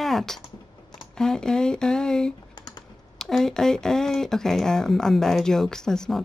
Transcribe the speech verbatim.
Cat. Hey, hey, hey. Hey, hey, hey. Okay, I'm, I'm bad at jokes. Let's not